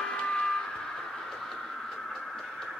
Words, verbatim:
(no speech)